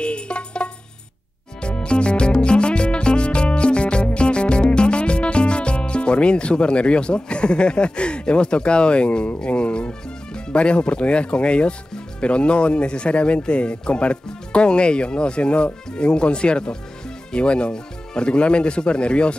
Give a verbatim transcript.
Por mí, súper nervioso. Hemos tocado en, en varias oportunidades con ellos, pero no necesariamente con ellos, ¿no? O sea, no en un concierto. Y bueno, particularmente súper nervioso.